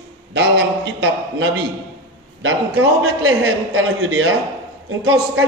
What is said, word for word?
dalam kitab Nabi. Dan engkau Bethlehem tanah Yudea, engkau sekali